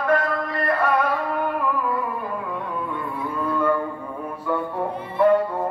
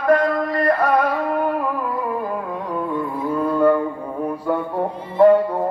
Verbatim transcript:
أنه ستحبط